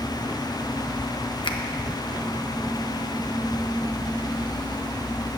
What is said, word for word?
(no speech)